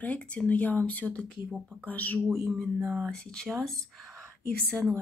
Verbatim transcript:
проекте, но я вам все-таки его покажу именно сейчас и в Сен-Лоран.